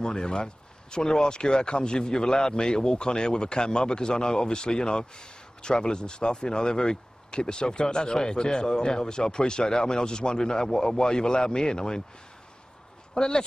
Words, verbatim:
On here, mate. Just wanted to ask you how comes you've, you've allowed me to walk on here with a camera, because I know, obviously, you know, travellers and stuff, you know, they're very keep themselves to themselves. That's right, yeah. So, I mean, yeah. obviously, I appreciate that. I mean, I was just wondering uh, why you've allowed me in. I mean... Well, let's